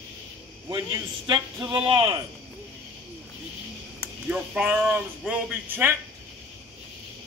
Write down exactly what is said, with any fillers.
When you step to the line, your firearms will be checked.